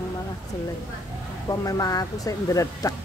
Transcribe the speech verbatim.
malah jelek. Kok memang aku sih ndredeg.